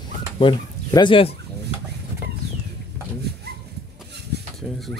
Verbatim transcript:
Bueno, gracias.